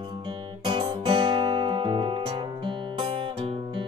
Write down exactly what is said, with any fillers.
(no speech)